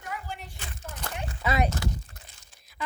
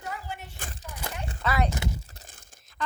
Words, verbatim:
When it's just fun, okay? Alright.